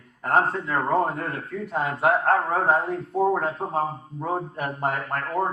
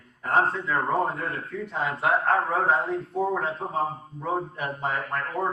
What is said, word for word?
And I'm sitting there rowing. There's a few times I, I rowed, I leaned forward, I put my road, uh, my, my oar